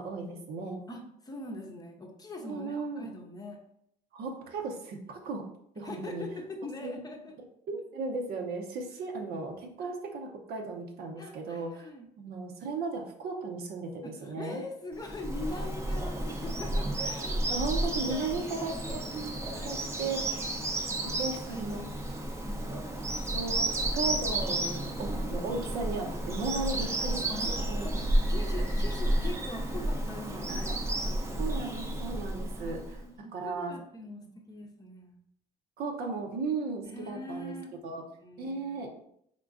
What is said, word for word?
多いですね。あ、そうなんですね。おっきいですもんね、北海道ね。北海道すっごく大きい、本当に。私、ね。するんですよね。出身、あの、結婚してから北海道に来たんですけあ、はいど、はい。あの、それまでは福岡に住んでてですね。えー、すごい、南の。本当に南から来てくださって、で、あの、その北海道の大きさには未だにびっくりします。九州、九州って結構大きかったですよね。そうなんです、そうなんです。だか福岡っら、ていうのも素敵ですね。福岡も、うん、好きだったんですけねど、ねえ